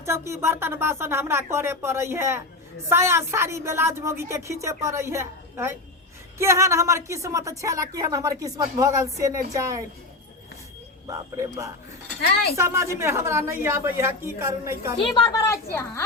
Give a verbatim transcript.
चौकी बर्तन बासन हमरा करे पड़े है, साया साड़ी ब्लाउज मोगी के खींचे पड़े है। केहन हमर किस्मत छेला, केहन हमर किस्मत भगल से ने जाए। बाप रे बाप, समझ में हमरा नहीं आवे है, की करू नहीं करू। की बार बार